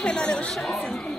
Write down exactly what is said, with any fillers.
Put that little shots in.